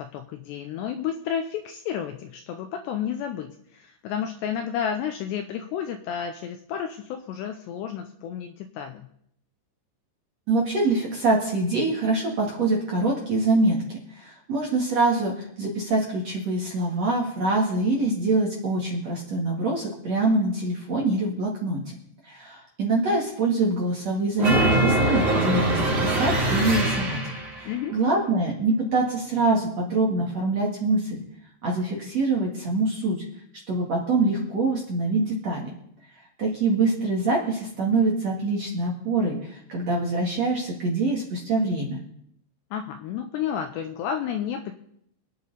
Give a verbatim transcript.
поток идей, но и быстро фиксировать их, чтобы потом не забыть. Потому что иногда, знаешь, идея приходит, а через пару часов уже сложно вспомнить детали. Но вообще для фиксации идей хорошо подходят короткие заметки. Можно сразу записать ключевые слова, фразы или сделать очень простой набросок прямо на телефоне или в блокноте. Иногда используют голосовые заметки, если нет необходимости писать или рисовать. Мгм. Главное, не пытаться сразу подробно оформлять мысль, а зафиксировать саму суть, чтобы потом легко восстановить детали. Такие быстрые записи становятся отличной опорой, когда возвращаешься к идее спустя время. Ага, ну поняла. То есть главное не